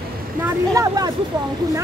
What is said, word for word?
Now the law where I put for uncle now.